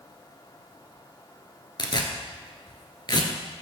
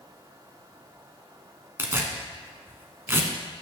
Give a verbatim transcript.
(no speech)